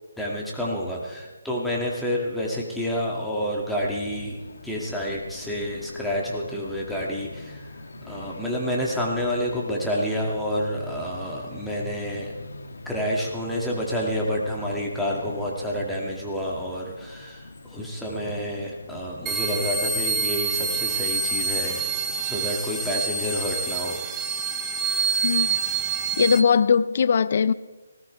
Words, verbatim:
Damage कम होगा। तो मैंने फिर वैसे किया और गाड़ी के साइड से स्क्रैच होते हुए गाड़ी, अ, मतलब मैंने सामने वाले को बचा लिया और अ, मैंने क्रैश होने से बचा लिया, बट हमारी कार को बहुत सारा डैमेज हुआ। और उस समय अ, मुझे लग रहा था कि यही सबसे सही चीज़ है, सो दैट कोई पैसेंजर हर्ट ना हो। हम्म, ये तो बहुत दुख की बात है।